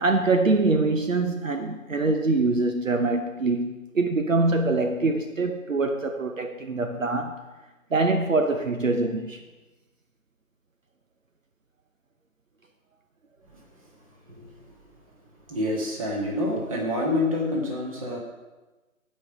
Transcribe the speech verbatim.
and cutting emissions and energy uses dramatically. It becomes a collective step towards the protecting the plant, planet for the future generation. Yes, and you know, environmental concerns are